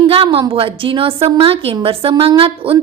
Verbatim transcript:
hingga membuat Gino semakin bersemangat untuk